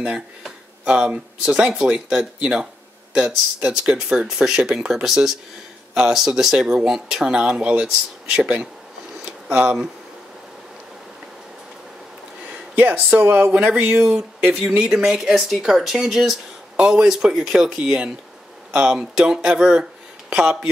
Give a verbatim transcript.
there. Um, so thankfully that, you know, that's that's good for, for shipping purposes. Uh, so the Sabre won't turn on while it's shipping. Um, yeah, so uh, whenever you, if you need to make S D card changes, always put your kill key in. Um, don't ever pop your